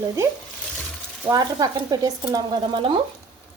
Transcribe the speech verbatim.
ఇది వాటర్ పక్కన పెట్టేసుకున్నాం కదా మనము.